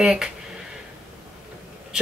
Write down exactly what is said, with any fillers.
big